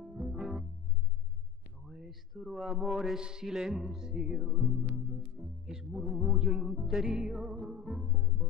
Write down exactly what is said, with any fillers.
Nuestro amor es silencio, es murmullo interior